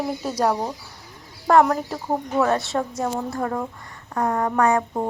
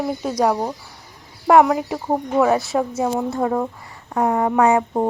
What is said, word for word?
আমি একটু যাব, বা আমার একটু খুব ঘোরার শখ, যেমন ধরো মায়াপুর,